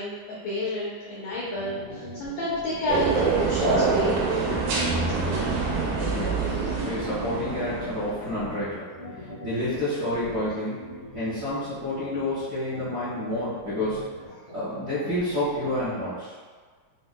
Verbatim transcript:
like a parent, a neighbor, sometimes they carry the emotions weight. Absolutely. Supporting acts are often underrated. They lift the story quietly, and some supporting roles stay in the mind more because uh, they feel so pure and honest.